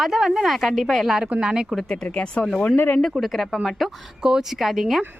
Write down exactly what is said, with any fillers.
அதை வந்து நான் கண்டிப்பாக எல்லாருக்கும் தானே கொடுத்துட்ருக்கேன். ஸோ அந்த ஒன்று ரெண்டு கொடுக்குறப்ப மட்டும் கோச்சிக்காதீங்க.